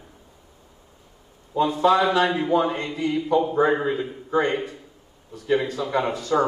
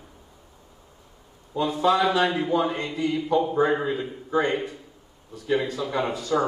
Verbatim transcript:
Well, in five ninety-one A D, Pope Gregory the Great was giving some kind of sermon